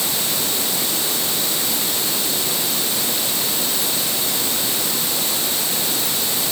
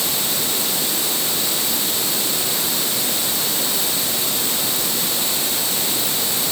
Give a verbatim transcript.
(no speech)